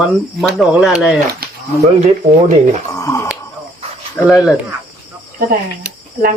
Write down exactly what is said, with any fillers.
มันมันออกแล้วอะไรอ่ะเบิ่งที่ปูดิอะไรล่ะก็ได้